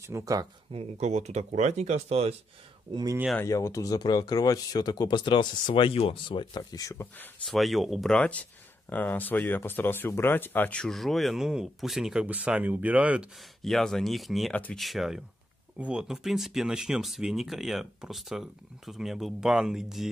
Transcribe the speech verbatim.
Ну как? Ну, у кого тут аккуратненько осталось. У меня, я вот тут заправил кровать, все такое, постарался свое, свое, так, еще, свое убрать. Свое я постарался убрать, а чужое, ну, пусть они как бы сами убирают, я за них не отвечаю. Вот, ну, в принципе, начнем с веника. Я просто, тут у меня был банный день.